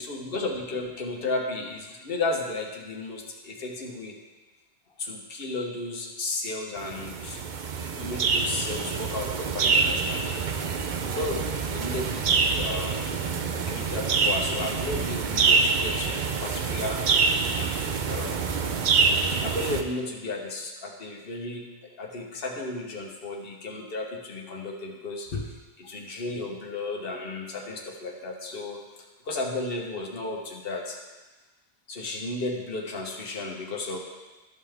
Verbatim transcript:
So because of the che- chemotherapy is, you know, that's the, like the most effective way to kill all those cells and to make those cells work out properly naturally. So the uh, chemotherapy was, so I've not been able to get to particular I believe you need to be at, this, at a very at a certain region for the chemotherapy to be conducted because it will drain your blood and certain stuff like that. So because her blood level was not up to that, so she needed blood transfusion because of